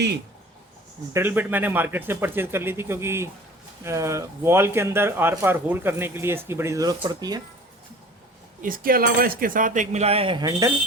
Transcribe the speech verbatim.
Drill bit मैंने market से purchase कर ली थी, क्योंकि वॉल के अंदर आर पार होल करने के लिए इसकी बड़ी ज़रूरत पड़ती है। इसके अलावा इसके साथ एक मिला है हैंडल,